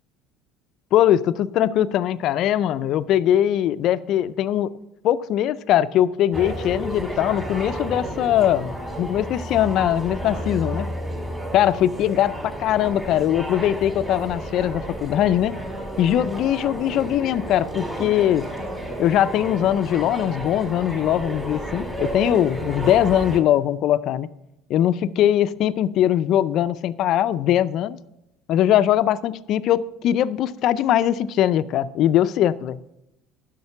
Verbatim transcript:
Pô, Luiz, tô tudo tranquilo também, cara. É, mano, eu peguei. Deve ter. Tem um, poucos meses, cara, que eu peguei Challenger e tal, no começo dessa. No começo desse ano, na, no começo da season, né? Cara, foi pegado pra caramba, cara. Eu aproveitei que eu tava nas férias da faculdade, né? E joguei, joguei, joguei mesmo, cara, porque eu já tenho uns anos de LoL, né? Uns bons anos de LoL, vamos dizer assim. Eu tenho uns dez anos de LoL, vamos colocar, né? Eu não fiquei esse tempo inteiro jogando sem parar, os dez anos, mas eu já jogo há bastante tempo e eu queria buscar demais esse Challenger, cara. E deu certo, velho.